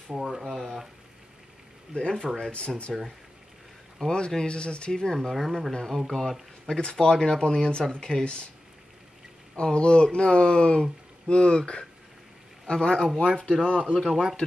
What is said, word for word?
for uh, the infrared sensor. Oh, I was going to use this as T V remote. I remember now. Oh, God. Like it's fogging up on the inside of the case. Oh, look. No. Look. I, I wiped it off. Look, I wiped it